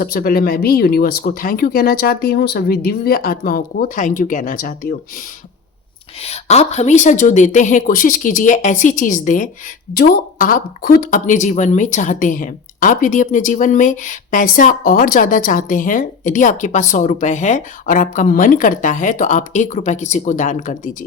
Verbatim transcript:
सबसे पहले मैं भी यूनिवर्स को थैंक यू कहना चाहती हूँ, सभी दिव्य आत्माओं को थैंक यू कहना चाहती हूँ। आप हमेशा जो देते हैं कोशिश कीजिए ऐसी चीज़ दें जो आप खुद अपने जीवन में चाहते हैं। आप यदि अपने जीवन में पैसा और ज़्यादा चाहते हैं, यदि आपके पास सौ रुपए है और आपका मन करता है, तो आप एक रुपया किसी को दान कर दीजिए।